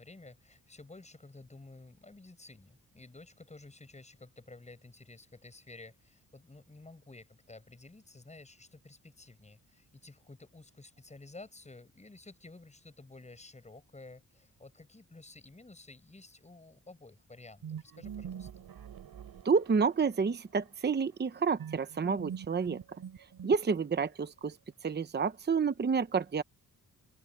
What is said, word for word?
время все больше как-то думаю о медицине. И дочка тоже все чаще как-то проявляет интерес к этой сфере. Вот, ну, не могу я как-то определиться, знаешь, что перспективнее. Идти в какую-то узкую специализацию или все-таки выбрать что-то более широкое. Вот какие плюсы и минусы есть у обоих вариантов? Расскажи, пожалуйста. Тут многое зависит от цели и характера самого человека. Если выбирать узкую специализацию, например, кардиологию,